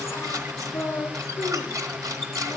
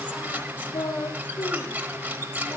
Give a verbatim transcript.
(no speech)